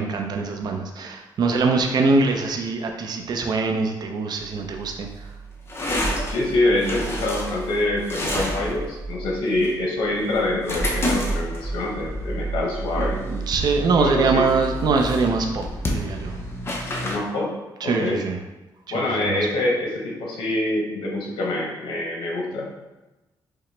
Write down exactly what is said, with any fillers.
Me encantan esas bandas. No sé la música en inglés, así a ti si te suene, si te guste, si no te guste. Sí, sí, de hecho he escuchado bastante de Fighters. No sé si eso entra dentro de la definición de, de metal suave. Sí, no, sería más, no, sería más pop, diría yo. ¿Más pop? Sí, okay. sí, sí. Bueno, este, este tipo así de música me, me, me gusta.